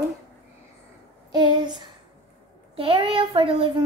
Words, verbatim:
is the area for the living